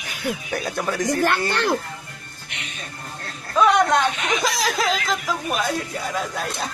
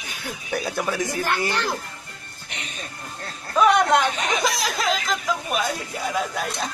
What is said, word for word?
Pakai kacamata di sini. Oh, anakku. Ketemu akhirnya anak saya.